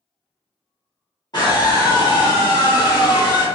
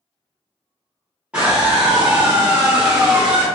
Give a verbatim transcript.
(no speech)